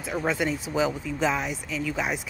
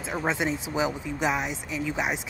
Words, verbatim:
resonates well with you guys and you guys